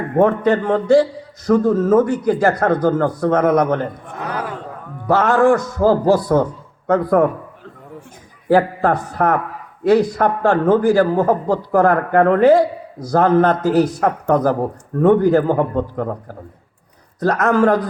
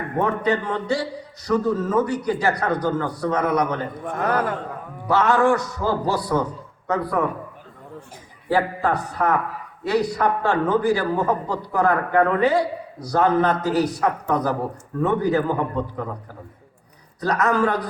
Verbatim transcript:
গর্তের মধ্যে শুধু নবীকে দেখার জন্য। সুবহানাল্লাহ বলেন। বারোশো বছর কয় বছর একটা সাপ, এই সাপটা নবীরে মোহব্বত করার কারণে জান্নাতে এই সাপটা যাব, নবীরে মোহব্বত করার কারণে। তাহলে আমরা